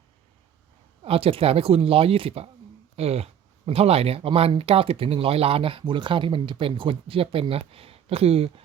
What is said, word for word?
เอาเจ็ดแสนไปคูณร้อยยี่สิบอ่ะเออมันเท่าไหร่เนี่ยประมาณเก้าสิบถึงหนึ่งร้อยล้านนะมูลค่าที่มันจะเป็นควรที่จะเป็นนะก็คือ